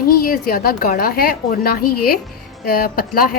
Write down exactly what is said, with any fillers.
ही ये ज़्यादा गाढ़ा है और ना ही ये पतला है।